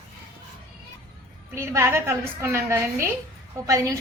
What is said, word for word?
ఇప్పుడు ఇది బాగా కలుపుకున్నాం కదండి, ఒక పది నిమిషాలు